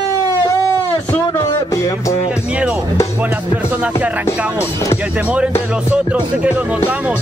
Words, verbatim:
El miedo con las personas que arrancamos y el temor entre nosotros sé que lo notamos.